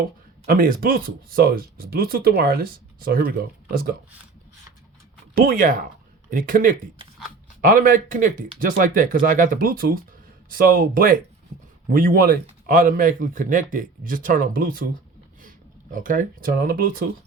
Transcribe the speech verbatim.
I mean, it's Bluetooth. So it's, it's Bluetooth and wireless. So here we go. Let's go. Booyah. And it connected. Automatic connected. Just like that. Because I got the Bluetooth. So, but when you want to automatically connect it, you just turn on Bluetooth. Okay. Turn on the Bluetooth.